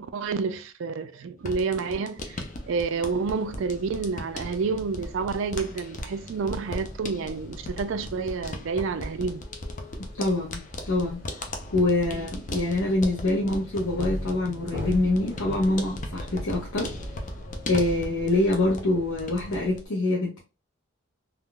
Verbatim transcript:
هو اللي في في الكلية معايا، آه، وهم مغتربين عن أهاليهم بيصعب عليا جدا، بحس إن هم حياتهم يعني مشتتة شوية بعيد عن أهاليهم. طبعا طبعا ويعني انا بالنسبه لي مامتي وبابايا طبعا قريبين مني، طبعا ماما صاحبتي اكتر. آه ليا برضو واحده قريبتي هي بنت